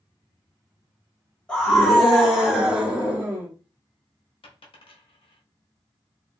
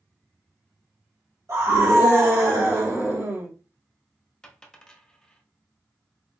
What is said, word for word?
(no speech)